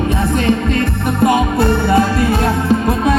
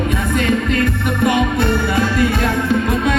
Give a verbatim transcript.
ยาเสพติดต้องปลูกระเบีย